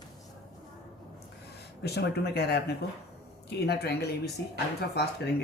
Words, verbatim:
Question number two में कह रहा है अपने को कि इन अ ट्रायंगल एबीसी आगे थोड़ा फास्ट करेंगे।